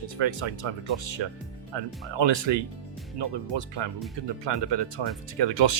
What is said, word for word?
It's a very exciting time for Gloucestershire, and honestly, not that it was planned, but we couldn't have planned a better time for Together Gloucestershire.